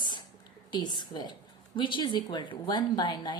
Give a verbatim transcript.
t square, which is equal to one by nine